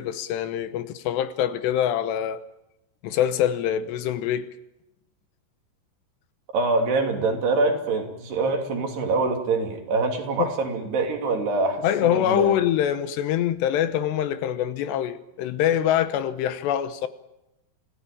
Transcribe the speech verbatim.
بس يعني كنت اتفرجت قبل كده على مسلسل بريزون بريك. اه جامد ده. انت ايه رايك في ايه رايك في الموسم الاول والتاني؟ هل شايفهم احسن من الباقي ولا ايوه، حاسين هو ان... اول موسمين ثلاثة هما اللي كانوا جامدين قوي، الباقي بقى كانوا بيحرقوا الصراحة.